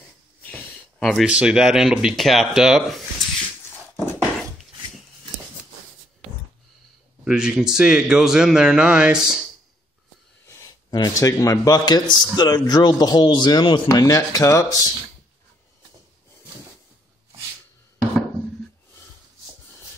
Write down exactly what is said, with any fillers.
Obviously that end will be capped up. But as you can see, it goes in there nice. And I take my buckets that I've drilled the holes in with my net cups.